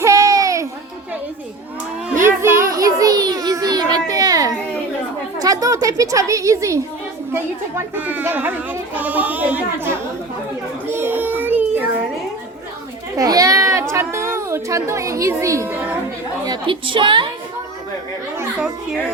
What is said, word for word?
Okay. Easy. Easy, easy, easy, right there. Chado, take picture of it, easy. Okay, you take one picture together. Hurry, get it together. Okay. Yeah, Chado, Chado, easy. Yeah, picture. So cute.